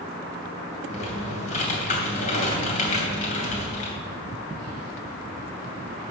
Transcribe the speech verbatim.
(no speech)